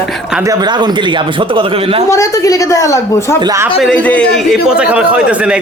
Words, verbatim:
aunty আপনি রাখুন কি লিখে আপনি সত্য কথা কইবেন না তোমার এত কি লিখে দেয়া লাগবে সব তাহলে আপনি এই যে এই পচা খাবার খাওয়াইতেছেন